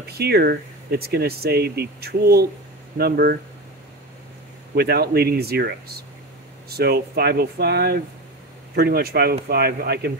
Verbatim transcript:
Up here, it's going to say the tool number without leading zeros. So five oh five, pretty much five oh five. I can